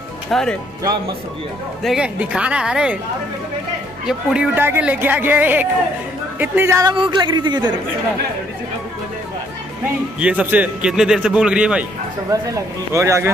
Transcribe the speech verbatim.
अरे क्या मस्त किया, देखे दिखाना। अरे ये पूरी उठा के लेके आ गया एक, इतनी ज्यादा भूख लग रही थी किधर। ये सबसे कितने देर से भूख लग रही है भाई? सुबह से लग रही है। और आगे